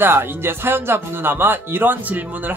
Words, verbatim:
자, 이제 사연자분은 아마 이런 질문을